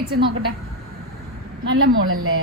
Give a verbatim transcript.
നോക്കട്ടെ, നല്ല മോളല്ലേ?